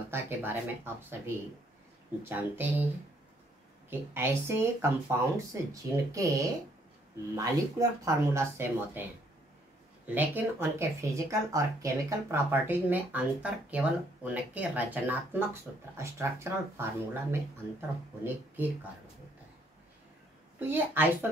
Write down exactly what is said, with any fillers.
क्षमता के बारे में आप सभी जानते ही हैं कि ऐसे कंपाउंड्स जिनके मॉलिक्यूलर फार्मूला सेम होते हैं लेकिन उनके फिजिकल और केमिकल प्रॉपर्टीज में अंतर केवल उनके रचनात्मक सूत्र स्ट्रक्चरल फार्मूला में अंतर होने के कारण होता है। तो ये आइसो